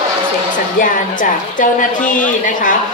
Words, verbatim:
เสียงสัญญาณจากเจ้าหน้าที่นะคะ